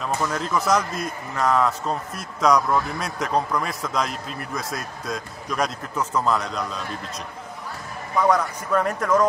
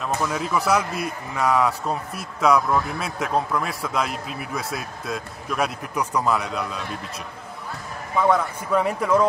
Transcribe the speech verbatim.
Siamo con Enrico Salvi, una sconfitta probabilmente compromessa dai primi due set giocati piuttosto male dal B B C. Ma guarda, sicuramente loro